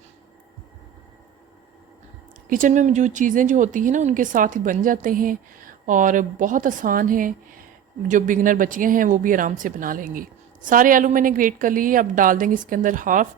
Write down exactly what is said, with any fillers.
Kitchen में मौजूद चीज़ें जो होती हैं ना उनके साथ ही बन जाते हैं और बहुत आसान है। जो बिगनर बच्चियां हैं वो भी आराम से बना लेंगी। सारे आलू मैंने ग्रेट कर लिए। अब डाल देंगे इसके अंदर हाफ़